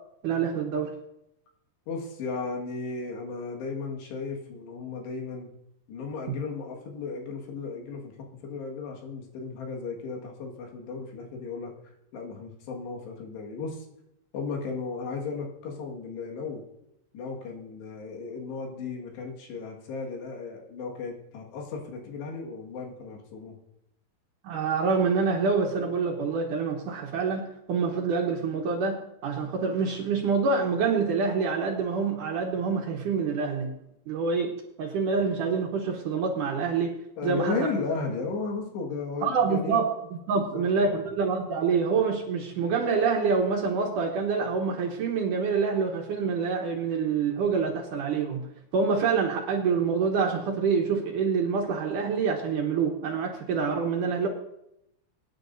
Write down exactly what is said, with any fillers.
اللي هناخد الدوري. بص يعني انا دايما شايف ان هم دايما ان هم اجلوا الم... فضلوا ياجلوا فضلوا ياجلوا في الحكم، فضلوا ياجلوا عشان مستنيين حاجه زي كده تحصل في اخر الدوري، في الاخر يقول لك لا ما احنا خسرنا في اخر الدوري. بص هم كانوا، انا عايز اقول لك قسما بالله، لو لو كان آه، النقط دي ما كانتش هتساعد الأ- لو كانت هتاثر في ترتيب الاهلي والله ما كانوا هيخسروه. آه، رغم ان انا اهلاوي، بس انا بقول لك والله كلامك صح فعلا. هم فضلوا يأجلوا في الموضوع ده عشان خاطر مش مش موضوع مجامله الاهلي، على قد ما هم على قد ما هم خايفين من الاهلي. اللي هو ايه، خايفين من الاهلي، مش عايزين نخش في صدامات مع الاهلي زي ما جماهير حصل. الاهلي هو بصوا اه جماهير. بالظبط بالظبط، من بالظبط. الله كنت ده اللي أنا قصدي عليه. هو مش مش مجامله الاهلي او مثلا واسطه أو الكلام ده، لا، هم خايفين من جماهير الاهلي وخايفين من اللا- من الهوجه اللي هتحصل عليهم. فهم فعلا اجلوا الموضوع ده عشان خاطر ايه، يشوف ايه اللي المصلحه للاهلي عشان يعملوه. انا معاك في كده، على الرغم ان انا